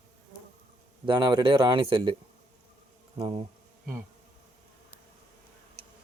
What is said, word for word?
ഇതാണ് അവരുടെ റാണി സെല്ല്. കാണാമോ?